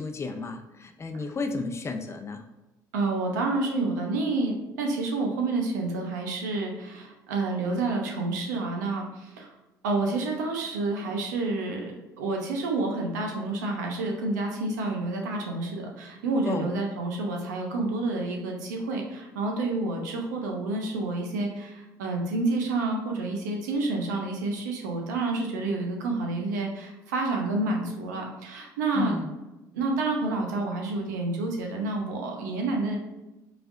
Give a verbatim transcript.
纠结吗？呃，你会怎么选择呢？呃，我当然是有的。那那其实我后面的选择还是，呃，留在了城市啊。那，呃，我其实当时还是我其实我很大程度上还是更加倾向于留在大城市的。因为我觉得留哦。在城市我才有更多的一个机会，然后对于我之后的无论是我一些，呃，经济上或者一些精神上的一些需求，我当然是觉得有一个更好的一些发展跟满足了。那嗯。那当然回老家我还是有点纠结的，那我爷爷奶奶